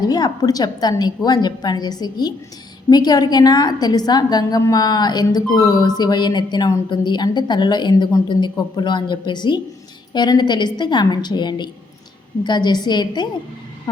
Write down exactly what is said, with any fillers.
అవి అప్పుడు చెప్తాను నీకు అని చెప్పాను జెస్సీకి. మీకు ఎవరికైనా తెలుసా గంగమ్మ ఎందుకు శివయ్య నెత్తిన ఉంటుంది అంటే తలలో ఎందుకు ఉంటుంది కొప్పులో అని చెప్పేసి ఎవరైనా తెలిస్తే కామెంట్ చేయండి. ఇంకా జెస్సీ అయితే